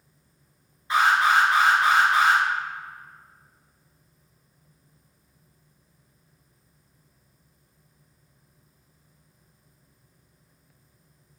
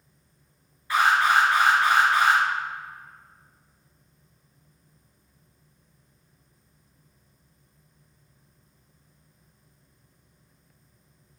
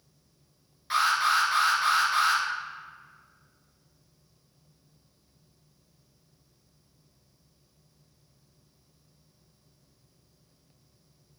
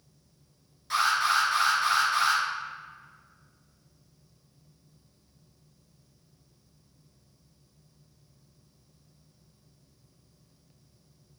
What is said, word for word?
(no speech)